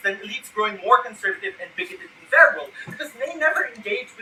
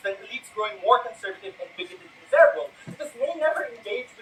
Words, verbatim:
than elites growing more conservative and bigoted in their world, because they never engage with